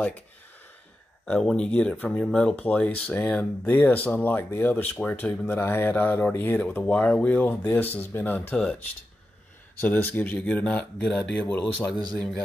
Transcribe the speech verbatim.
like uh, when you get it from your metal place. And this, unlike the other square tubing that I had, I had already hit it with a wire wheel. This has been untouched. So this gives you a good, good idea of what it looks like. This has even got